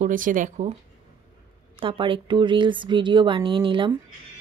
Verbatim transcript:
করেছে দেখো। তারপর একটু রিলস ভিডিও বানিয়ে নিলাম।